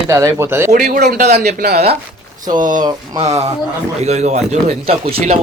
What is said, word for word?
అయితే అదైపోతుంది. పొడి కూడా ఉంటుంది అని చెప్పినా కదా. సో మా ఇగో ఇగో వాళ్ళు చూడు ఎంత ఖుషీలో